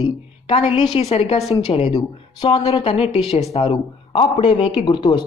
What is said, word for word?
కానీ లీషీ సరిగ్గా సింగ్ చేయలేదు. సో అందరూ తన్ని టీస్ చేస్తారు. అప్పుడే వేకి గుర్తు వస్తుంది.